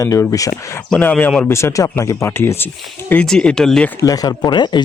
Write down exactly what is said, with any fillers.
Your visa, মানে আমি আমার ভিসাটি আপনাকে পাঠিয়েছি। এই যে এটা লেখার পরে